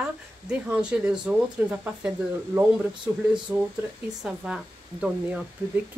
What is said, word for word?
déranger les autres, ne va pas faire de l'ombre sur les autres et ça va donner un peu d'équilibre.